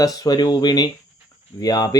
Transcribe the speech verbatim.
സ്വരൂപിണി വ്യാപി